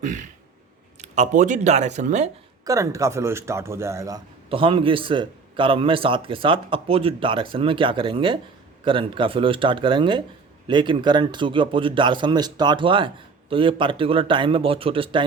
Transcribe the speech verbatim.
Opposite direction में current का flow start हो जाएगा। तो हम इस क्रम में साथ के साथ अपोजिट डायरेक्शन में क्या करेंगे, करंट का फ्लो स्टार्ट करेंगे। लेकिन करंट चूँकि अपोजिट डायरेक्शन में स्टार्ट हुआ है तो ये पर्टिकुलर टाइम में, बहुत छोटे टाइम